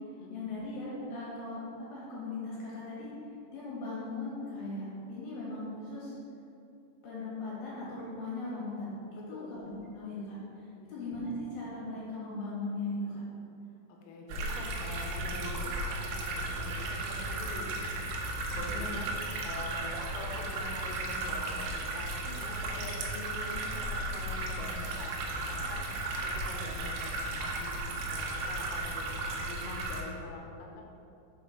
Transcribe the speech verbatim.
Yang dari ya, eee, ko apa, komunitas Kakak tadi, dia membangun kayak ini memang khusus penempatan atau rumahnya orangutan. Itu Betul. nggak pernah tahu ya, Kak. Itu gimana sih cara mereka membangunnya itu, Kak? Oke, jadi kan, eee, namanya di Indonesia kan pasti biasanya kan, eee, kalaupun memang hari ini suasananya pastinya seperti suasana pedesaan, karena kan kita kan biasanya menyaksikan, eee, apa namanya, rumah dari orangutan kan